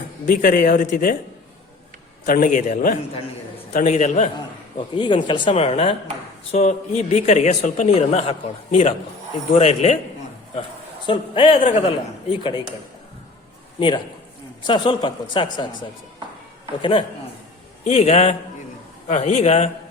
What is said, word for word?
ಬೀಕರಿ ಯಾವ ರೀತಿ ಇದೆ? ತಣ್ಣಗೆ ಇದೆ ಅಲ್ವಾ? ತಣ್ಣಗಿದೆ ಅಲ್ವಾ? ಓಕೆ, ಈಗ ಒಂದು ಕೆಲಸ ಮಾಡೋಣ. ಸೊ ಈ ಬೀಕರಿಗೆ ಸ್ವಲ್ಪ ನೀರನ್ನ ಹಾಕೋಣ. ನೀರು ಹಾಕೋ, ಈಗ ದೂರ ಇರಲಿ. ಸ್ವಲ್ಪ ಏ ಅದ್ರಾಗದಲ್ಲ, ಈ ಕಡೆ ಈ ಕಡೆ ನೀರು ಹಾಕು. ಸಾ ಸ್ವಲ್ಪ ಹಾಕೋ, ಸಾಕು ಸಾಕು ಸಾಕು ಸಾಕು. ಓಕೆನಾ? ಈಗ ಹಾ ಈಗ